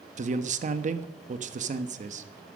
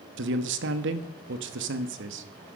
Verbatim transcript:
To the understanding or to the senses?